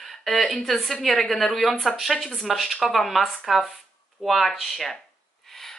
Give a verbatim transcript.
Yy, intensywnie regenerująca, przeciwzmarszczkowa maska w płacie.